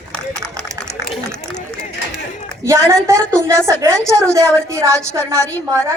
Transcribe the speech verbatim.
यानंतर तुमच्या सगळ्यांच्या हृदयावरती राज करणारी मराठी